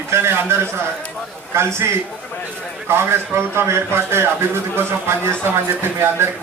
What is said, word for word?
ఇట్లనే అందరూ కలిసి కాంగ్రెస్ ప్రభుత్వం ఏర్పడితే అభివృద్ధి కోసం పనిచేస్తామని చెప్పి మీ అందరికి